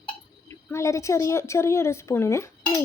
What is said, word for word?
വളരെ ചെറിയ ചെറിയൊരു സ്പൂണിന് നെയ്യ്